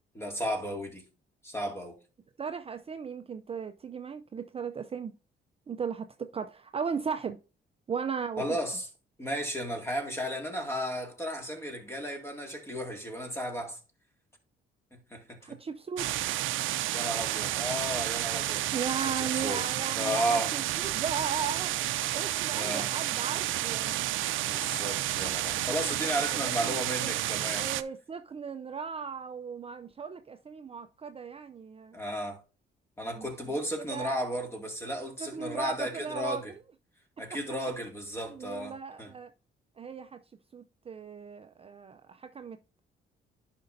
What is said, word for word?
لا صعبة أوي دي، صعبة أوي. اقترح اسامي يمكن ت- تيجي معاك، ليك ثلاث اسامي. انت اللي حطيت القاعدة، او انسحب وانا واحط. خلاص ماشي، أنا الحقيقة مش عارف، لأن أنا هقترح أسامي رجالة يبقى أنا شكلي وحش، يبقى أنا انسحب أحسن. حتشبسوت. يا نهار أبيض، آه يا نهار أبيض. يعني شيبسون يعني آه. حتشبسوت ده اسم اي آه حد عارفه يعني. بالظبط، يا نهار أبيض. خلاص اديني عرفنا المعلومة منك، تمام. إيه، سقن نراع، وما مش هقول لك اسامي معقدة يعني. آه أنا كنت بقول سكن نراعة كده. برضه، بس لا، قلت سقن سكن نراعة نراع ده ده أكيد طلع راجل. راجل. أكيد راجل بالظبط لا لا. آه. آه، هي حتشبسوت. آه، آه، حكمت